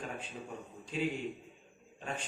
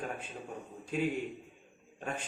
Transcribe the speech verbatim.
రక్షణ కొరకు తిరిగి రక్షణ